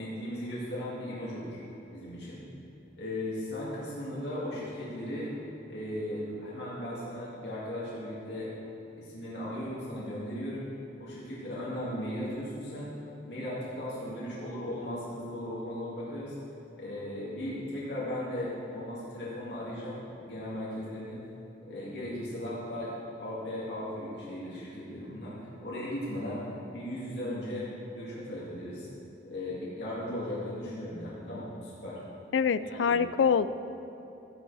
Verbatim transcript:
ettiğimizi gösteren bir imaj olur bizim için. Eee, sen kısmında da o şirketleri, eee, hemen ben sana bir arkadaşla birlikte isimlerini alıyorum, sana gönderiyorum. O şirketlere önden bir mail atıyorsun sen. Mail attıktan sonra dönüş olur olmaz, hızlı olur olmaz ona bakarız. Eee, bir tekrar ben de olmazsa telefonla arayacağım genel merkezlerini. Eee, gerekirse de hatta A B A şeyleri, şirketleri bunlar. Oraya gitmeden bir yüz yüze önce görüşüp talep ederiz. Eee, yardımcı olacaklarını düşünüyorum yani. Tamam, süper. Evet, harika oldu.